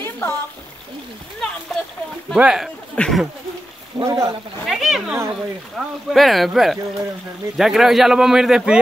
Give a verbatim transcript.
Bueno. Espérame, espera. Ya creo que ya lo vamos a ir despidiendo.